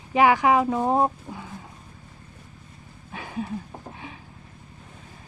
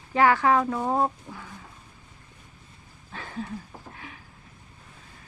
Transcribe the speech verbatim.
หญ้าข้าวนก